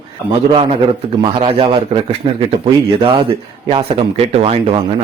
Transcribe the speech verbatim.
மதுரா நகரத்துக்கு மகாராஜாவா இருக்கிற கிருஷ்ணர் கிட்ட போய் ஏதாவது யாசகம் கேட்டு வாங்கிட்டு வாங்கன்னு